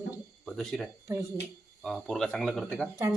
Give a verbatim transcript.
पद्धतशीर आहे. पोरगा चांगला करते का?